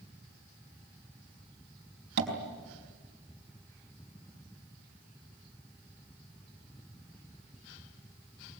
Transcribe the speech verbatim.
(no speech)